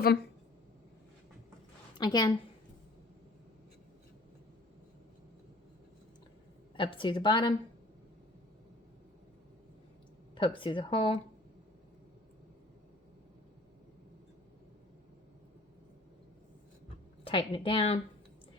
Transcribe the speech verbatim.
them. Again. Up through the bottom. Poke through the hole. Tighten it down.